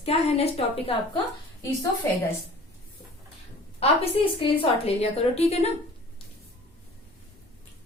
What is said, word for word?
क्या है next topic आपका ईसोफेगस। आप इसे स्क्रीनशॉट ले लिया करो, ठीक है ना।